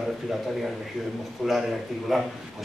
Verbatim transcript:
respiratoria muscular y articular, pues